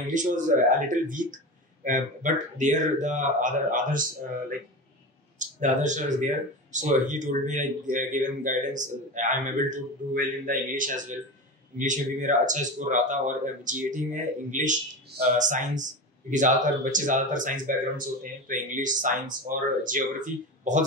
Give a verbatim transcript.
English was uh, a little weak, uh, but there the other others uh, like the other sir is there. So he told me, like, uh, gave him guidance. Uh, I am able to do well in the English as well. English में भी मेरा अच्छा score रहा था और G A T में English, science, क्योंकि ज़्यादातर बच्चे ज़्यादातर साइंस बैकग्राउंड से होते हैं, तो इंग्लिश, साइंस और जियोग्राफी बहुत